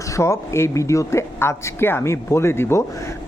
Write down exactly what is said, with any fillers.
সব এই ভিডিওতে আজকে আমি বলে দিব।